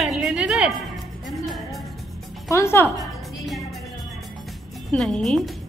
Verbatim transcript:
लेने दे। कौन सा? नहीं